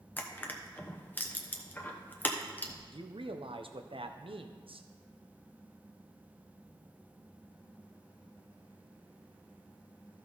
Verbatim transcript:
Do you realize what that means?